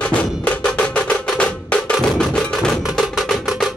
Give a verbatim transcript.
(no speech)